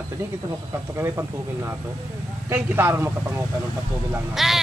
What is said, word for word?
Hindi kita makakatugay, may pantugil na ito. Kaya kita aron makapangutan ng pantugil lang natin.